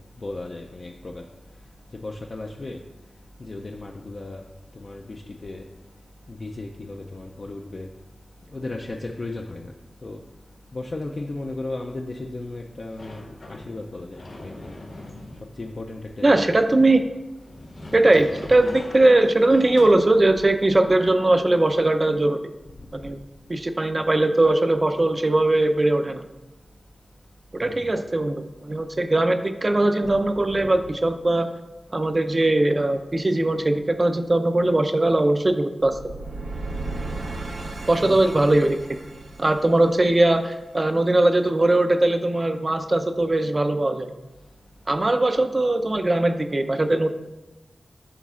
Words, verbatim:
বলা যায় মানে এক প্রকার, যে বর্ষাকাল আসবে যে ওদের মাঠগুলা তোমার বৃষ্টিতে ভিজে কীভাবে তোমার ভরে উঠবে, ওদের আর সেচের প্রয়োজন হয় না। তো বর্ষাকাল কিন্তু মনে করো আমাদের দেশের জন্য একটা আশীর্বাদ বলা যায়, সবচেয়ে ইম্পর্টেন্ট একটা। না সেটা তুমি এটাই সেটার দিক থেকে সেটা তুমি ঠিকই বলেছো যে হচ্ছে কৃষকদের জন্য আসলে বর্ষাকালটা জরুরি, মানে বৃষ্টির পানি না পাইলে তো আসলে ফসল সেভাবে বেড়ে ওঠে না। ওটা ঠিক আছে বন্ধু, মানে হচ্ছে গ্রামের দিককার কথা চিন্তা ভাবনা করলে বা কৃষক বা আমাদের যে আহ, কৃষি জীবন সেদিককার কথা চিন্তা ভাবনা করলে বর্ষাকাল অবশ্যই গুরুত্ব আছে। বর্ষা তো বেশ ভালোই ওই দিক থেকে। আর তোমার হচ্ছে গিয়া আহ, নদী নালা যেহেতু ভরে ওঠে তাহলে তোমার মাছ টাছও তো বেশ ভালো পাওয়া যায়। আমার বাসা তো তোমার গ্রামের দিকে, বাসাতে নদী